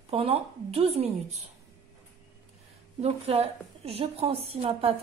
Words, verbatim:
pendant douze minutes. Donc là, je prends aussi ma pâte